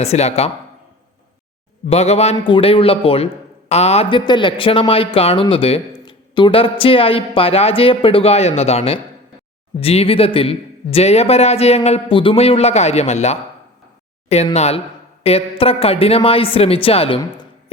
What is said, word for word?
മനസ്സിലാക്കാം. ഭഗവാൻ കൂടെയുള്ളപ്പോൾ ആദ്യത്തെ ലക്ഷണമായി കാണുന്നത് തുടർച്ചയായി പരാജയപ്പെടുക എന്നതാണ്. ജീവിതത്തിൽ ജയപരാജയങ്ങൾ പുതുമയുള്ള കാര്യമല്ല. എന്നാൽ എത്ര കഠിനമായി ശ്രമിച്ചാലും